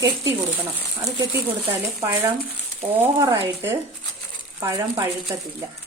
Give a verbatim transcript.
കെട്ടി കൊടുക്കണം. അത് കെട്ടി കൊടുത്താൽ പഴം ഓവറായിട്ട് പഴം പഴുക്കത്തില്ല.